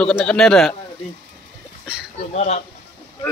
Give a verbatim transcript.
Kena-kena dah.